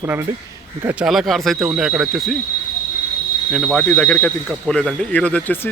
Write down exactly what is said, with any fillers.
అండి ఇంకా చాలా కార్స్ అయితే ఉన్నాయి అక్కడ వచ్చేసి. నేను వాటి దగ్గరికి అయితే ఇంకా పోలేదండి. ఈరోజు వచ్చేసి